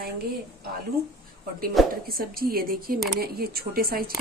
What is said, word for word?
बनाएंगे आलू और टमाटर की सब्जी। ये देखिए मैंने ये छोटे साइज